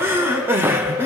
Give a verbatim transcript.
(no speech)